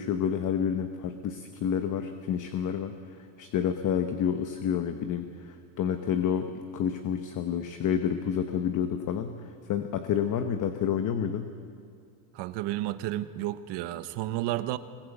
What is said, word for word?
Böyle her birinin farklı skill'leri var, finishing'ları var. İşte Rafael gidiyor, ısırıyor, ne bileyim. Donatello kılıç mılıç sallıyor, Shredder buz atabiliyordu falan. Sen Ater'in var mıydı? Ater oynuyor muydun? Kanka benim aterim yoktu ya. Sonralarda